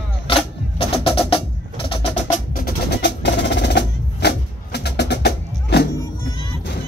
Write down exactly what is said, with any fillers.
(no speech)